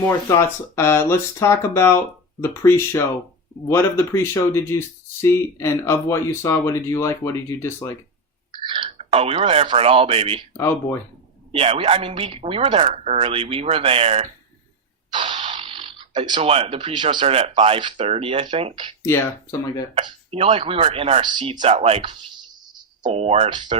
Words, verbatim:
More thoughts. Uh, let's talk about the pre-show. What of the pre-show did you see, and of what you saw, what did you like, what did you dislike? Oh, we were there for it all, baby. Oh, boy. Yeah, we. I mean, we we were there early. We were there. So what? The pre-show started at five thirty, I think? Yeah, something like that. I feel like we were in our seats at like four